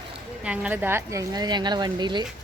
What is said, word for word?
ഞങ്ങളിതാ ഞങ്ങൾ ഞങ്ങളുടെ വണ്ടിയിൽ